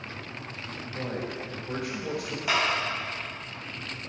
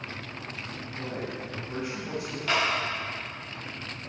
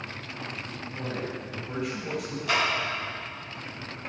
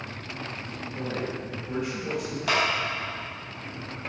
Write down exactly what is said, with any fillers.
Right. Where's your voice?